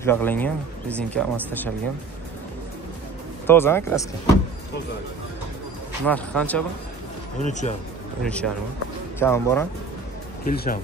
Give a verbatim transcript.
Qilingan, rezinka emas tashalgan. Toza kraska. Toza. Narx qancha bu? o'n uch yarim. o'n uch yarim. Kam bor-a? Kelishamiz.